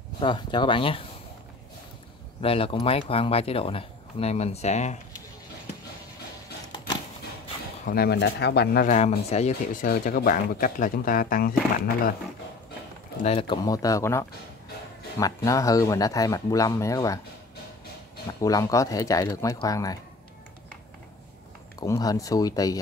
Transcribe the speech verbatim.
Rồi, chào các bạn nhé. Đây là con máy khoan ba chế độ này. Hôm nay mình sẽ Hôm nay mình đã tháo banh nó ra, mình sẽ giới thiệu sơ cho các bạn về cách là chúng ta tăng sức mạnh nó lên. Đây là cụm motor của nó. Mạch nó hư, mình đã thay mạch bu lông này nhé các bạn. Mạch bu lông có thể chạy được máy khoan này. Cũng hên xui tùy